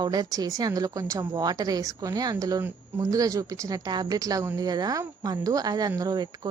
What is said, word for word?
powder చేసి అందులో కొంచెం వాటర్ వేసుకొని అందులో ముందుగా చూపించిన ట్యాబ్లెట్ లాగా ఉంది కదా మందు, అది అందులో పెట్టుకొని